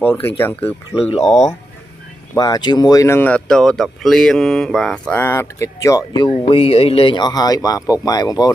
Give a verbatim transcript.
bốn kinh chẳng cứ lư ló và chứ môi năng tơ tập liên và xa cái chọ u vi ấy lên ở hai bà phục mày bằng